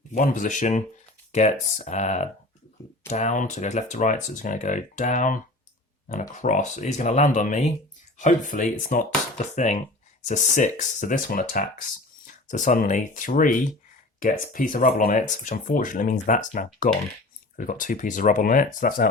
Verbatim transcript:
one position gets uh, down, so it goes left to right, so it's going to go down and across. He's going to land on me. Hopefully it's not the thing. It's a six, so this one attacks. So suddenly three gets a piece of rubble on it, which unfortunately means that's now gone. We've got two pieces of rubble on it, so that's out.